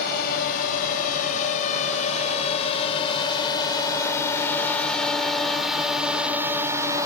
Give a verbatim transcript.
(no speech)